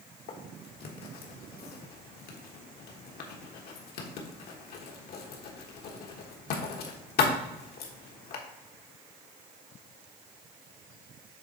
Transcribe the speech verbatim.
(no speech)